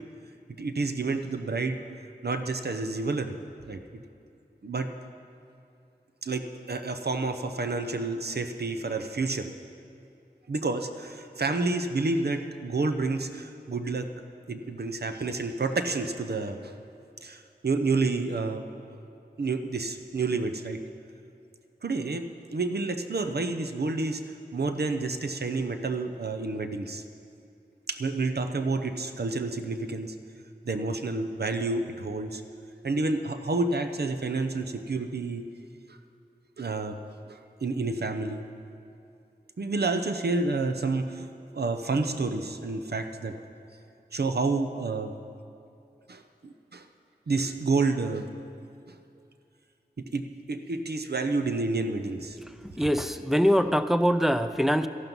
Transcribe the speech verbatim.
It, it is given to the bride not just as a jewelry, right, but like a, a form of a financial safety for her future, because families believe that gold brings good luck, it, it brings happiness and protections to the new, newly uh, new this newlyweds, right. Today we will explore why this gold is more than just a shiny metal uh, in weddings. We'll, we'll talk about its cultural significance, the emotional value it holds, and even how it acts as a financial security uh, in, in a family. We will also share uh, some uh, fun stories and facts that show how uh, this gold uh, it, it, it, it is valued in the Indian weddings. Yes, when you talk about the financial